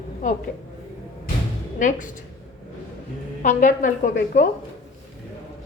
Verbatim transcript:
Okay, next ಹಂಗಟ್ ಮಲ್ಕೋಬೇಕು.